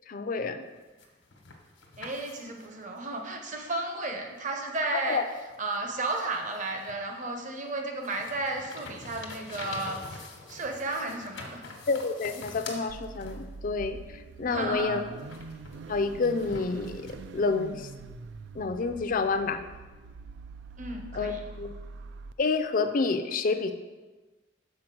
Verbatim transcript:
长贵人。哎，其实不是的，是方贵人，他是在呃小产了来着，然后是因为这个埋在树底下的那个麝香还是什么的。对对对，埋在桂花树下的。对，那我也找一个你冷脑筋急转弯吧。嗯，可以。A 和 B 谁比